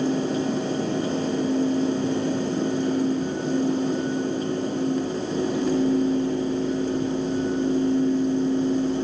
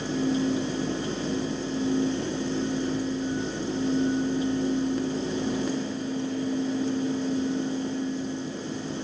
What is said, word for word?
(no speech)